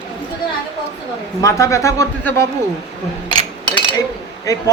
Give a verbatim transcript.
মাথা ব্যথা করতেছে বাবু। এই